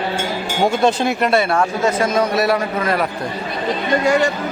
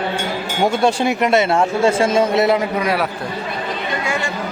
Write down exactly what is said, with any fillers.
मुख दर्शन इकडं आहे ना, आतलं दर्शन गेलेला आम्ही फिरून यायला लागतंय.